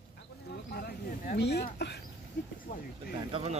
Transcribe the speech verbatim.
Wih.